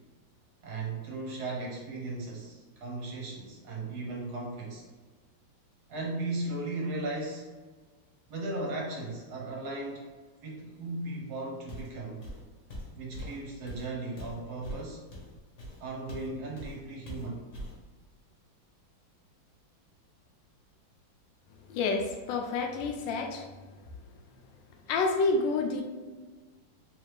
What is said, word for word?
And through shared experiences, conversations, and even conflicts, and we slowly realize whether our actions are aligned with who we want to become, which keeps the journey of purpose ongoing and deeply human. Yes, perfectly said. As we go deep